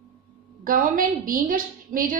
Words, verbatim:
Government being a major